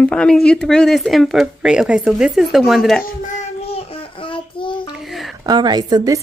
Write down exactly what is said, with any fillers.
I promise you threw this in for free. Okay, so this is the one that I... All right, so this